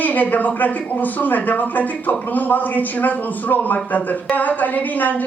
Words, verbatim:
ve demokratik ulusun ve demokratik toplumun vazgeçilmez unsuru olmaktadır. Hak Alevi inancı